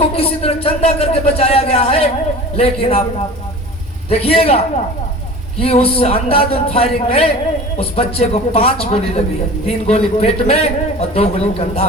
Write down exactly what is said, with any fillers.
किसी तरह चंदा करके बचाया गया है। लेकिन आप देखिएगा कि उस अंधाधुंध फायरिंग में उस बच्चे को पांच गोली लगी है, तीन गोली पेट में और दो गोली कंधा